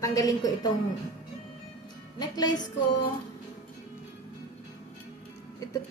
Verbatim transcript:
Tanggalin ko itong necklace ko. Ito